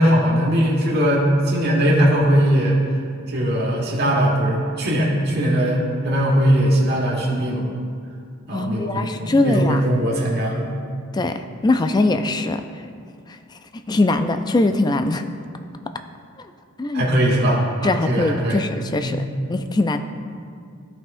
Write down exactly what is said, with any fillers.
好，等你这个今年的 A P E C 会议，这个习大大不是去年去年的 A P E C 会议，习大大去秘鲁了，然后哦，没没原来是这没通过中样。国参加的。对，那好像也是挺难的，确实挺难的。还可以是吧？这啊，这个还还可以，确可以。实确实，你挺难。